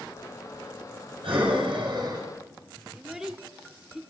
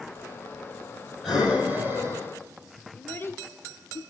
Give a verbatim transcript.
You ready?